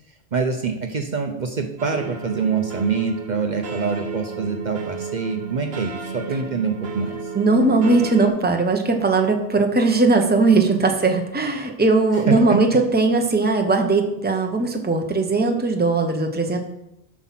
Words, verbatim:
Mas assim, a questão, você para para fazer um orçamento, para olhar e falar: "Olha, eu posso fazer tal passeio", como é que é isso? Só para eu entender um pouco mais. Normalmente não paro, eu acho que a palavra é procrastinação mesmo, tá certo. Eu normalmente eu tenho assim, ah, eu guardei, ah, vamos supor, trezentos dólares ou trezentos